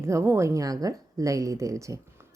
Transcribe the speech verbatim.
રવો અહીંયા આગળ લઈ લીધેલ છે.